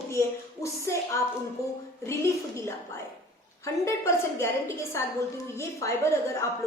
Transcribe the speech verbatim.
होती है उससे आप उनको रिलीफ दिला पाए। हंड्रेड परसेंट गारंटी के साथ बोलती हूँ, ये फाइबर अगर आप लोग